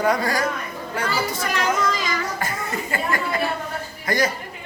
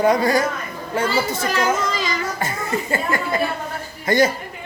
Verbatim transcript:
rame lain metu sekolah. Haye.